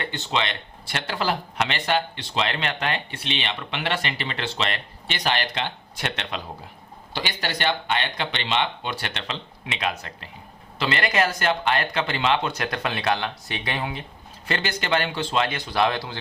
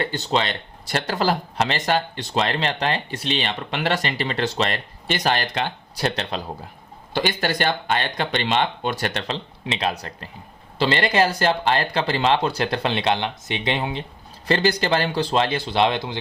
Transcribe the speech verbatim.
Square, क्षेत्रफल हमेशा square में आता है, इसलिए यहाँ पर पंद्रह सेंटीमीटर स्क्वायर इस आयत का क्षेत्रफल होगा। तो इस तरह से आप आयत का परिमाप और क्षेत्रफल निकाल सकते हैं। तो मेरे ख्याल से आप आयत का परिमाप और क्षेत्रफल निकालना सीख गए होंगे। फिर भी इसके बारे में कोई सवाल या सुझाव है तो मुझे